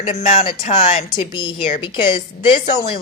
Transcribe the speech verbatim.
amount of time to be here because this only